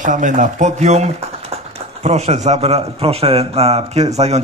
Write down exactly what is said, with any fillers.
Zapraszamy na podium. Proszę, zabra- proszę na pie- zająć